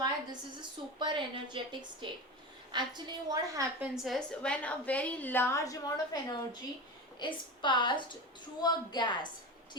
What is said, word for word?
why this is a super energetic state. Actually what happens is when a very large amount of energy is passed through a gas,